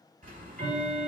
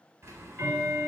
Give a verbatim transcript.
(no speech)